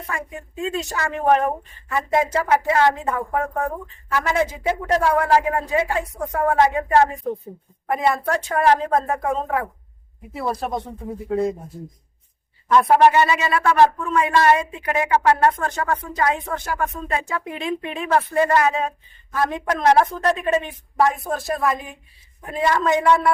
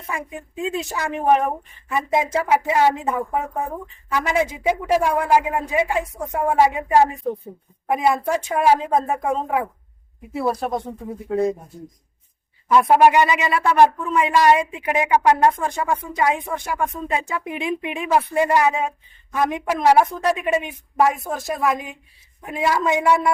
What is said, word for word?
सांगतील ती दिशा आम्ही वळवू आणि त्यांच्या पाठी आम्ही धावपळ करू. आम्हाला जिथे कुठे जावं लागेल आणि जे काही सोसावं लागेल ते आम्ही सोसू, पण यांचा छळ आम्ही बंद करून राहू. किती वर्षापासून तुम्ही तिकडे भाजी? असं बघायला गेलं तर भरपूर महिला आहेत तिकडे, का पन्नास वर्षापासून चाळीस वर्षापासून त्यांच्या पिढीन पिढी बसलेल्या आहेत. आम्ही पण, मला सुद्धा तिकडे वीस बावीस वर्ष झाली, पण या महिलांना